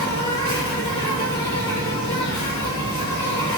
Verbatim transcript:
(no speech)